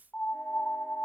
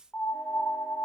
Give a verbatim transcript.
(no speech)